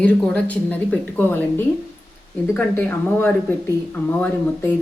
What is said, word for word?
మీరు కూడా చిన్నది పెట్టుకోవాలండి. ఎందుకంటే అమ్మవారు పెట్టి అమ్మవారి ముత్తైదు